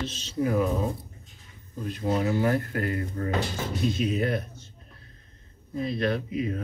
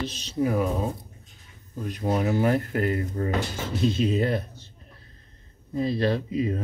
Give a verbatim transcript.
The snow was one of my favorites. Yes. I love you.